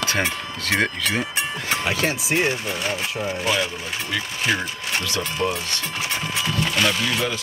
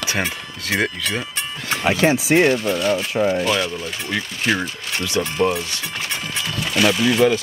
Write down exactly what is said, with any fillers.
ten. You see that? You see that? I can't see it, but I'll try. Oh yeah, but like, you can hear it. There's that buzz. And I believe that is